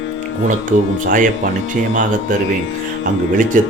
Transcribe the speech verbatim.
உனக்கு உன் சாயப்பா நிச்சயமாக தருவேன். அங்கு வெளிச்சத்தை